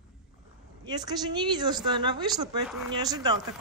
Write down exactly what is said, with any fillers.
Я, скажи, не видела, что она вышла, поэтому не ожидал такого.